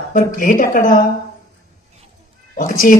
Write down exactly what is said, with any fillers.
మరి ప్లేట్ ఎక్కడా? ఒక చేతి